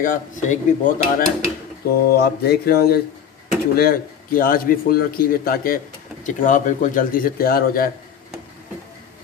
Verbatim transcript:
सेक भी बहुत आ रहा है, तो आप देख रहे होंगे चूल्हे की आंच भी फुल रखी हुई है ताकि चिकनाव बिल्कुल जल्दी से तैयार हो जाए।